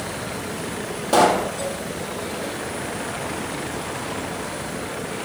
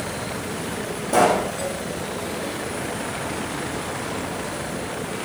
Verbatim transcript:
(no speech)